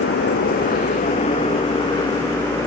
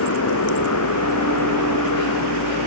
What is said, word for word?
(no speech)